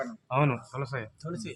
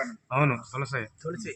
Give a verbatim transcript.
అవును తులసి తులసి